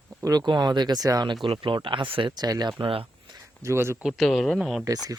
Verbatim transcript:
ওরকম আমাদের কাছে অনেকগুলো প্লট আছে, চাইলে আপনারা যোগাযোগ করতে পারবেন আমার ডেসক্রিপশন